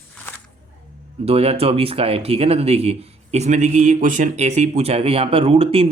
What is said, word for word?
दो हज़ार चौबीस का है, ठीक है ना। तो देखिए इसमें देखिए ये क्वेश्चन ऐसे ही पूछा है कि यहाँ पर रूट तीन